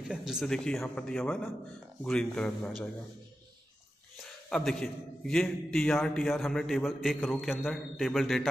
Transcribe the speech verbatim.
ठीक है, जैसे देखिए यहाँ पर दिया हुआ है ना, ग्रीन कलर में आ जाएगा। अब देखिए ये टी आर टी आर हमने टेबल एक रो के अंदर टेबल डेटा